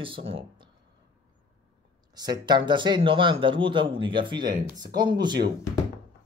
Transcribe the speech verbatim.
settantasei novanta ruota unica Firenze. Conclusione.